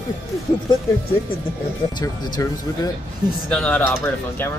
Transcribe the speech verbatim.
Who put their dick in there? Ter the terms with it? He does not know how to operate a phone camera?